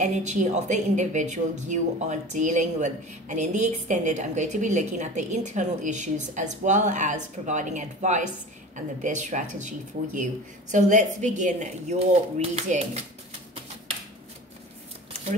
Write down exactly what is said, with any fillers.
energy of the individual you are dealing with. And in the extended, I'm going to be looking at the internal issues as well as providing advice and the best strategy for you. So let's begin your reading.